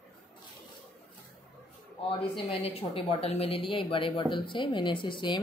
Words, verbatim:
और इसे मैंने छोटे बॉटल में ले लिया, बड़े बॉटल से मैंने इसे सेम